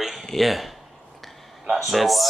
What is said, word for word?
Yeah. Not so. That's